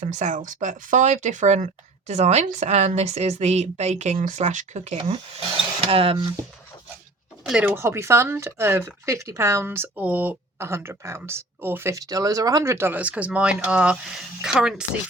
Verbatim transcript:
themselves, but five different designs, and this is the baking slash cooking um, little hobby fund of fifty pounds or a hundred pounds or fifty dollars or a hundred dollars, because mine are currency